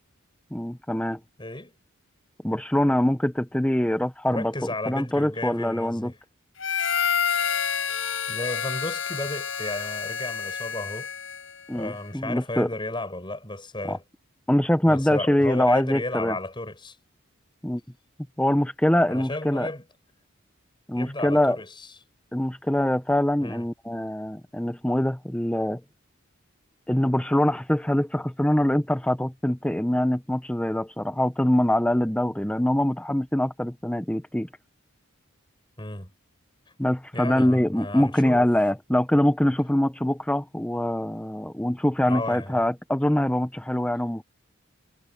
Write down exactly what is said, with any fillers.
مم. تمام. ايه. برشلونة ممكن تبتدي راس حربة، وركز ط- على فران بدري توريس وجافي ولا والناس دي. ليفاندوسكي؟ ليفاندوسكي بادئ يعني رجع من الإصابة أهو. مم. آه، مش عارف بس هيقدر يلعب ولا لأ، بس آه، انا شايف ما بس يبدأش بيه هو لو عايز قادر يكسب يلعب يعني. على توريس. مم. هو المشكلة أنا شايف إنه المشكلة يبدأ يبدأ على المشكلة توريس. المشكلة فعلا مم. ان آه، ان اسمه ايه ده ال- ان برشلونة حاسسها لسه خسرانة الانتر، فهتعوز تنتقم يعني في ماتش زي ده بصراحة، وتضمن على الاقل الدوري، لان هم متحمسين اكتر السنة دي بكتير. مم. بس فده يعني اللي م- ممكن يقلق هنشوف. يعني. لو كده ممكن نشوف الماتش بكرة و... ونشوف يعني اه يعني ساعتها، اظن هيبقى ماتش حلو يعني.